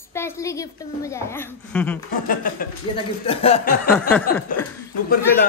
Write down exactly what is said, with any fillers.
Specially gift में मजा आया। ये था गिफ्ट ऊपर से